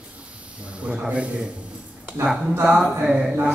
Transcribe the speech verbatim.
Pues a ver que la Junta... Eh, la